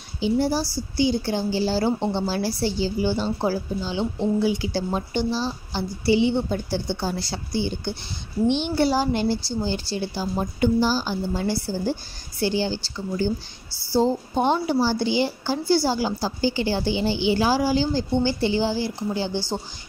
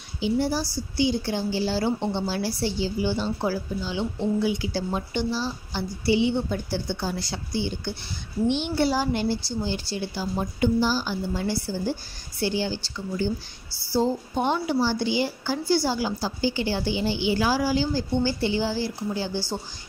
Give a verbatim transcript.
என்ன தான் சுற்றி இருக்கிறவங்க எல்லோரும் உங்கள் மனசை எவ்வளோ தான் குழப்பினாலும் உங்கள்கிட்ட மட்டும்தான் அந்த தெளிவுபடுத்துறதுக்கான சக்தி இருக்குது. நீங்களாக நினச்சி முயற்சி எடுத்தால் மட்டும்தான் அந்த மனசை வந்து சரியாக வச்சுக்க முடியும். ஸோ பாண்ட் மாதிரியே கன்ஃபியூஸ் ஆகலாம், தப்பே கிடையாது. ஏன்னா எல்லாராலையும் எப்பவுமே தெளிவாகவே இருக்க முடியாது. ஸோ